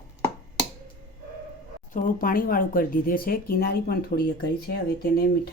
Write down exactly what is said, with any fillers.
થોડું પાણીવાળું કરી દીધું છે, કિનારી પણ થોડી કરી છે. હવે તેને મીઠા